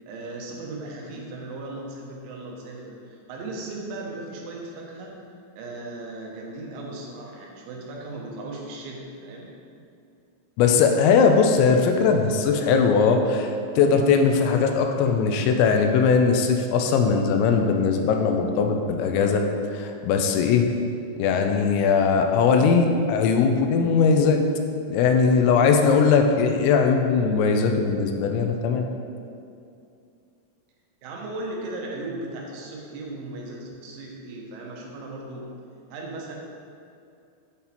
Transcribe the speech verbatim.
آآ السفر بيبقى خفيف فاهم، اللي هو يالّا نسافر، يالّا نسافر. بعدين الصيف بقى بيبقى في شوية فاكهة آآ جامدين أوي الصراحة، يعني شوية فاكهة ما بيطلعوش في الشتا فاهم؟ بس هي بُص، هي الفكرة إن الصيف حلو آه، تقدر تعمل فيه حاجات أكتر من الشتا، يعني بما إن الصيف أصلًا من زمان بالنسبة لنا مرتبط بالأجازة، بس إيه، يعني آه، هو ليه عيوب وليه مميزات. يعني لو عايزني أقول لك إيه إيه عيوبه ومميزاته بالنسبة لي أنا تمام. يا عم قُل لي كده العيوب بتاعة الصيف إيه ومميزات الصيف إيه، فاهم؟ أشوف أنا برضه هل مثلًا